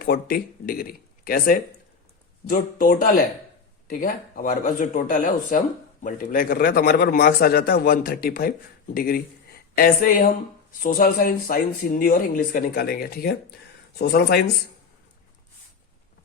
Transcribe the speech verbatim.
Forty degree. कैसे? जो total है, ठीक है, हमारे पास जो टोटल है उससे हम मल्टीप्लाई कर रहे हैं तो हमारे पास मार्क्स आ जाता है वन थर्टी फाइव डिग्री। ऐसे ही हम सोशल साइंस, साइंस, हिंदी और इंग्लिश का निकालेंगे। ठीक है, सोशल साइंस